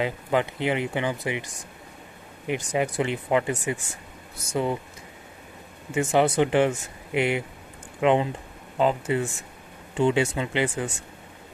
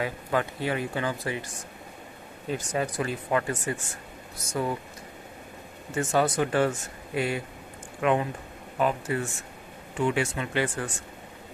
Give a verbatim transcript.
but here you can observe it's it's actually forty-six. So this also does a round of these two decimal places.